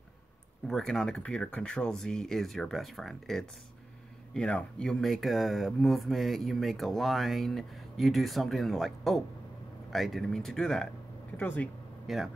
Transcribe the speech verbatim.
working on a computer, Control Z is your best friend. It's, you know, you make a movement, you make a line, you do something like, oh, I didn't mean to do that. Control Z, you know.